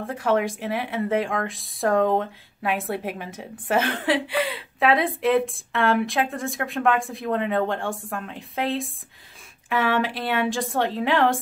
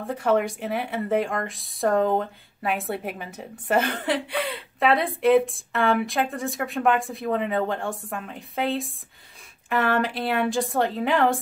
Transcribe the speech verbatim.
the colors in it, and they are so nicely pigmented. So that is it. Um, check the description box if you want to know what else is on my face. Um, and just to let you know,